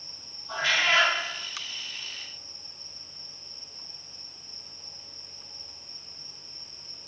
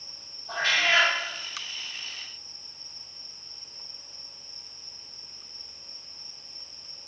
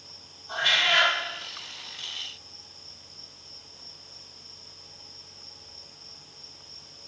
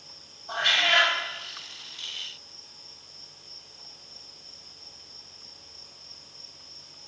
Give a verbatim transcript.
(no speech)